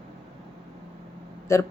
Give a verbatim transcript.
तर